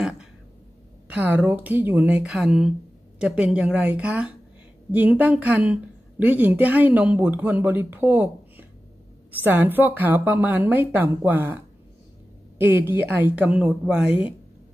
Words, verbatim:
ทารกที่อยู่ในครรภ์จะเป็นอย่างไรคะหญิงตั้งครรภ์หรือหญิงที่ให้นมบุตรควรบริโภคสารฟอกขาวประมาณไม่ต่ำกว่า เอ ดี ไอ กำหนดไว้